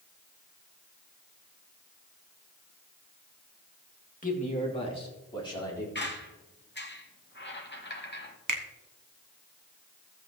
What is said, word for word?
Give me your advice. What shall I do?